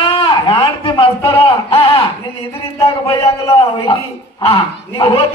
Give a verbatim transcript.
ಹೆಂಡತಿ ಮಾಸ್ತರ ನೀನ್ ಇದ್ರಿದ್ದಾಗ ಬೈಯಂಗಿಲ್ಲ ನೀವು